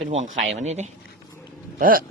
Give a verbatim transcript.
เป็นห่วงไข่มันนี่ดิเออ